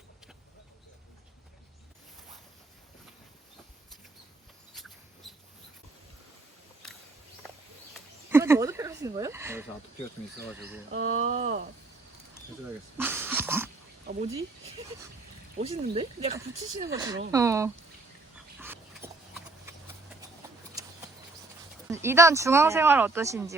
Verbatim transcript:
어떻게 하시는 거예요? 그래서 아토피가 좀 있어가지고. 아. 해줘야겠어. 아 뭐지? 멋있는데? 약간 붙이시는 것처럼. 어. 이 단 중앙생활 어떠신지?